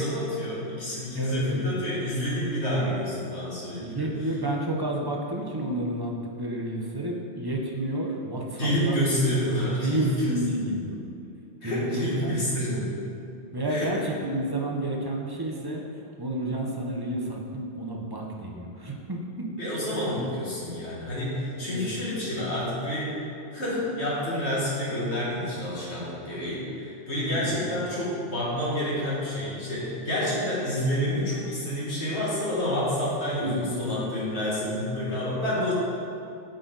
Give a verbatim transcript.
atıyor. İkisi, ikisi Evet. filmde de izlediğim bir daha görüyorsun bana söyleyeyim. Yetmiyor. Ben çok az baktığım için onların attıkları reels'lere yetmiyor. Gelip WhatsApp'tan gösteriyorlar. film filmi gibi. Gelip Gelip göster. gösteriyor. Veya gerçekten izlemem gereken bir şeyse Onurcan sana reels attım ona bak deniyor. Ve o zaman bakıyorsun yani. Hani çünkü şöyle bir şey var artık bir yaptığın reels'ine gönderdiğin için alışkanlık gereği. Böyle gerçekten çok bakmam gereken bir şey. İşte gerçekten izlememi çok istediğim bir şey varsa o da WhatsApp'tan yazıyorsun. Olan attığım reels'ini mutlaka. Ben de o